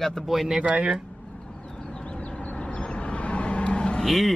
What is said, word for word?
Got the boy Nick right here. Yeah.